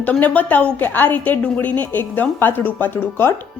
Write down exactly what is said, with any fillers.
તમને બતાવું કે આ રીતે ડુંગળીને એકદમ પાતળું પાતળું કટ